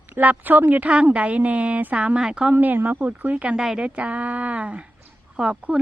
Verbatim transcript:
รับชมอยู่ทางใดแน่สามารถคอมเมนต์มาพูดคุยกันได้เด้อจ้าขอบคุณ